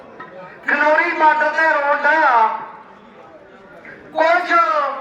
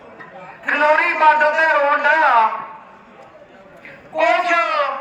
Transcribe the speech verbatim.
Khanauri border ਤੇ road ਕੁਝ